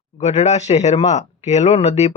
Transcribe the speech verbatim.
ગઢડા શહેરમાં ઘેલો નદી